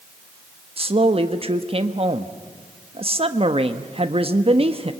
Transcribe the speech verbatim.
Slowly the truth came home. A submarine had risen beneath him.